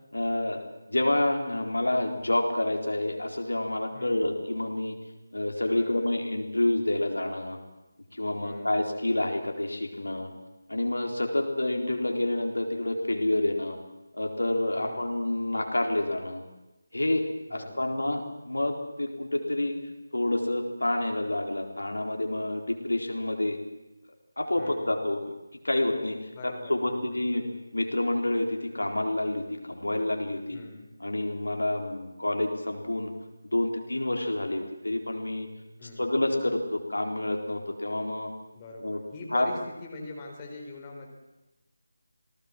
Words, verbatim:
अ, जेव्हा अ, मला जॉब करायचा आहे, असं जेव्हा मला हं. कळलं, की मग मी अ, सगळीकडे बरोबर. मग इंटरव्ह्यूज द्यायला जाणं किंवा मग हं. काय स्किल आहे का ते शिकणं आणि मग सतत इंटरव्ह्यूला गेल्यानंतर तिकडं फेल्युअर येणं, अ, तर हं. आपण नाकारले जाणं. हे बरोबर. असताना मग ते कुठेतरी थोडंसं ताण यायला लागला. ताणामध्ये मग डिप्रेशनमध्ये आपोआपच हं. जातो, की काही होत नाही. कारण बरोबर. सोबतली जी मित्रमंडळी होती ती कामाला लागली होती, कमवायला लागली होती हं. आणि मला कॉलेज संपवून दोन ते तीन वर्ष झाली होती. तरी पण मी हं. स्ट्रगलच करत होतो. काम मिळत नव्हतं. तेव्हा मग अ, बरोबर. ही फार परिस्थिती म्हणजे माणसाच्या जीवनामध्ये